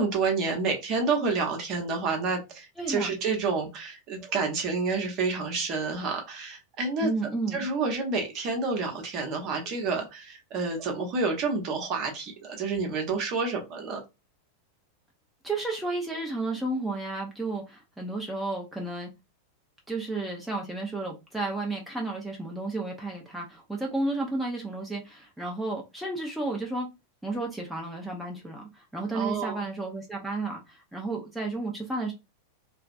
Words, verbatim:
么多年每天都会聊天的话，那就是对呀。这种，呃，感情应该是非常深哈。哎，那怎就嗯嗯。如果是每天都聊天的话，这个，呃，怎么会有这么多话题呢？就是你们都说什么呢？就是说一些日常的生活呀，就很多时候可能就是像我前面说的，在外面看到了一些什么东西，我会拍给他。我在工作上碰到一些什么东西，然后甚至说我就说我说我起床了，我要上班去了，然后到那个下班哦。的时候我说下班了，然后在中午吃饭的时